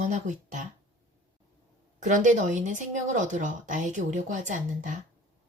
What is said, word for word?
원하고 있다. 그런데 너희는 생명을 얻으러 나에게 오려고 하지 않는다.